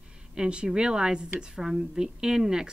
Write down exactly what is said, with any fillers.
and she realizes it's from the end next